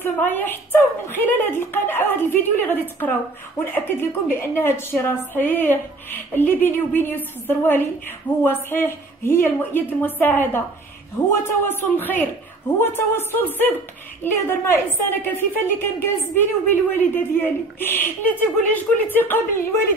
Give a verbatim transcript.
تواصلوا معايا حتى من خلال هذه القناه وهذا الفيديو اللي غادي تقراو، ونأكد لكم بان هذا الشيء راه صحيح. اللي بيني وبين يوسف الزروالي هو صحيح، هي يد المساعده، هو تواصل الخير، هو توصل صدق. اللي هضر مع انسانه كفيفه اللي كان جالس بيني وبين الوالده ديالي اللي تيقول لي شكون اللي تيقابل الوالد